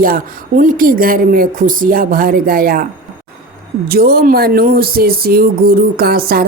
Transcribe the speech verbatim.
या उनके घर में खुशियाँ भर गया। जो मनुष्य शिव गुरु का